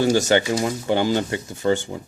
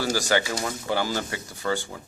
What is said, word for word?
In the second one, but I'm gonna pick the first one.